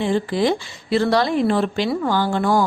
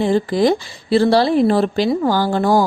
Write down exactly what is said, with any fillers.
இருக்குது, இருந்தாலும் இன்னொரு பென் வாங்கணும்